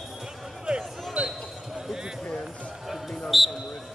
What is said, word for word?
Who can?